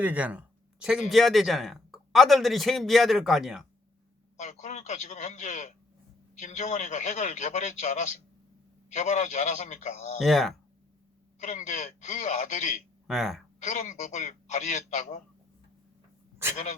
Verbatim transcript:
되잖아. 책임져야 되잖아요. 아들들이 책임져야 될 거 아니야. 아니, 그러니까 지금 현재 김정은이가 핵을 개발했지 않았, 개발하지 않았습니까? 예. 그런데 그 아들이 예. 그런 법을 발의했다고? 이거는